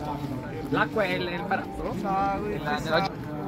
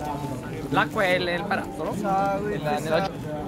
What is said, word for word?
L'acqua è il barattolo?